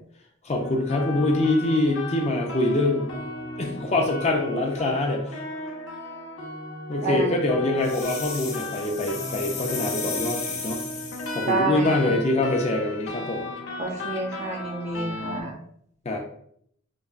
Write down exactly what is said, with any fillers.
ขอบคุณครับคุณอุ้ยที่ที่ที่มาคุยเรื่องความสำคัญของร้านค้าเนี่ยโอเคก็เดี๋ยวยังไงผมเอาข้อมูลเนี่ยไปไปไปพัฒนาไปต่อยอดเนาะขอบคุณคุณอุ้ยมากเลยที่เข้ามาแชร์กันวันนี้ครับผมโอเคค่ะยินดีค่ะครับ